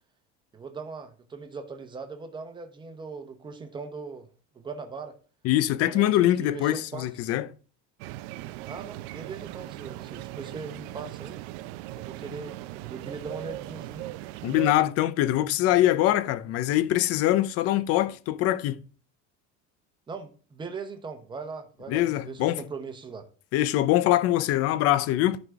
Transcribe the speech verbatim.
Eu vou dar uma. Eu tô meio desatualizado, eu vou dar uma olhadinha do, do curso então do, do Guanabara. Isso, eu até te mando o Vamos, link deixa eu ver se depois, eu se você faço. quiser. Ah, não, beleza então. Se, se você me passa aí, eu vou querer, eu queria dar uma olhadinha. Combinado, então, Pedro. Vou precisar ir agora, cara. Mas aí, precisando, só dá um toque. Tô por aqui. Não, beleza então. Vai lá, vai lá Beleza? ver seus Bom, compromissos lá. fechou. Bom falar com você. Dá um abraço aí, viu?